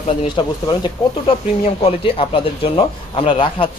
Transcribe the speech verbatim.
আপনারা জিনিসটা বুঝতে পারবেন যে কতটা প্রিমিয়াম কোয়ালিটি আপনাদের জন্য আমরা রাখার